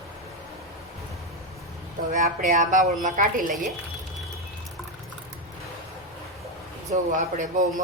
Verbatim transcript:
તો હવે આપણે આ બાઉલમાં કાઢી લઈએ. જો આપણે બહુ